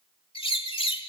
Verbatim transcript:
(no speech)